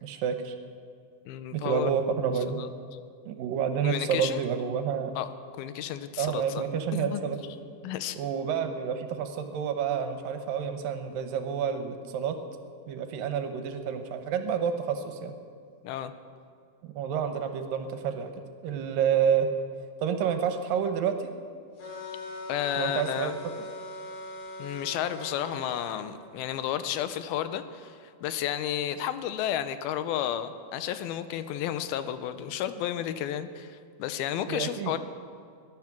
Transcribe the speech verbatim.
مش فاكر. بتبقى باور جوه كهربائي، اتصالات. وبعدين اتصالات كوميونيكيشن. بيبقى جواها. اه كوميونيكيشن دي اه، اتصالات هي صح؟ كوميونيكيشن، هي اتصالات. ماشي. وبقى بيبقى في تخصصات جوه بقى، انا مش عارفها قوي، مثلا زي جوه الاتصالات بيبقى في انالوج وديجيتال ومش عارف حاجات بقى جوه التخصص يعني. اه الموضوع عندنا بيفضل متفرع كده ال طب انت ما ينفعش تحول دلوقتي لو انت عايز آه، تحول تخصص؟ مش عارف بصراحة، ما يعني ما دورتش قوي في الحوار ده. بس يعني الحمد لله، يعني الكهرباء انا شايف انه ممكن يكون ليها مستقبل برضه، مش شرط بايو ميديكال يعني. بس يعني ممكن هي اشوف حوار. اكيد.